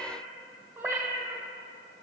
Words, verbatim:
(no speech)